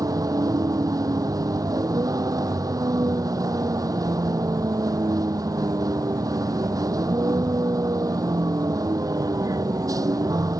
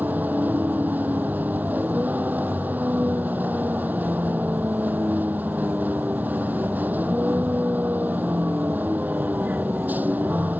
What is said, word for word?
(no speech)